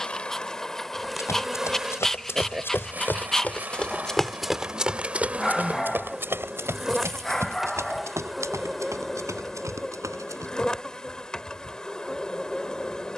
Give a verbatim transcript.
(no speech)